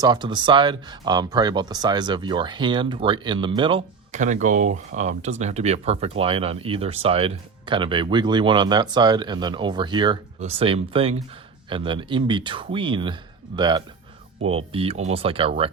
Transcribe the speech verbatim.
off to the side, um, probably about the size of your hand right in the middle. Kind of go, um, doesn't have to be a perfect line on either side, kind of a wiggly one on that side, and then over here, the same thing. And then in between that will be almost like a rectangle.